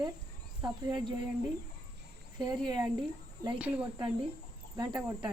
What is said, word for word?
Subscribe చేయండి, share చేయండి, లైకులు కొట్టండి, గంట కొట్టండి.